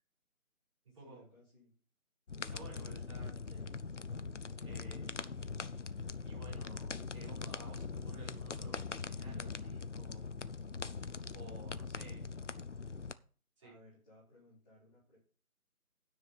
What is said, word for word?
Un Sí, poco. acá sí. Está bueno igual estar eh, y bueno, eh, vos- ¿a vos se te ocurre algún otro escenario así? O, o no sé. A Sí. ver, te voy a preguntar una pregunta.